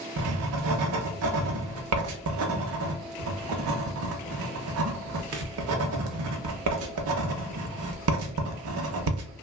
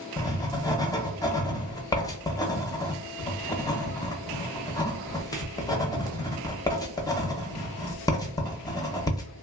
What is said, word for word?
(no speech)